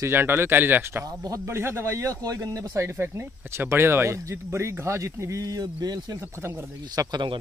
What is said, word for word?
Syngenta लो कैलिज extra. हाँ, बहुत बढ़िया दवाई है, कोई गन्ने पर साइड इफेक्ट नहीं। अच्छा, बढ़िया दवाई है, जित बड़ी घास जितनी भी बेल सेल सब खत्म कर देगी, सब खत्म कर